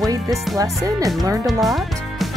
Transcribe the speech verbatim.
enjoyed this lesson and learned a lot?